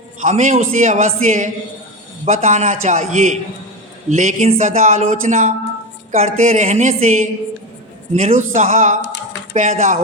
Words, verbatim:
हमें उसे अवश्य बताना चाहिए, लेकिन सदा आलोचना करते रहने से निरुत्साह पैदा हो